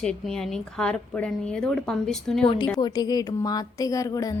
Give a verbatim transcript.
చట్నీ అని కారపొడి అని ఏదో ఒకటి పంపిస్తూనే పోటీ పోటీగా ఇటు మా అత్తయ్య గారు కూడా